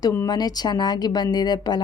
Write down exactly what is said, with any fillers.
ತುಂಬಾ ಚೆನ್ನಾಗಿ ಬಂದಿದೆ ಪಲಾವ್.